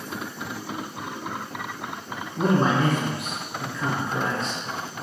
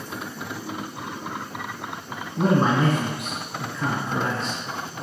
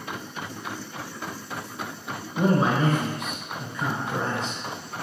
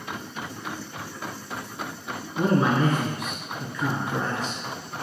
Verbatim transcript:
One of my nephews would come to us